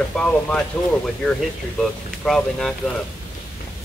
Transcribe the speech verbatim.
Follow my tour with your history books is probably not going to